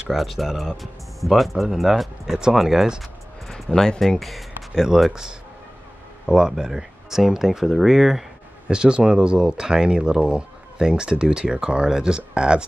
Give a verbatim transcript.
scratch that up. But other than that, it's on, guys. And I think it looks a lot better. Same thing for the rear. It's just one of those little tiny little things to do to your car that just adds